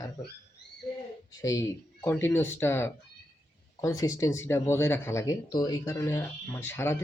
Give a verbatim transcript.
তারপর সেই কন্টিনিউসটা কনসিস্টেন্সিটা বজায় রাখা লাগে। তো এই কারণে আমার সারাদিন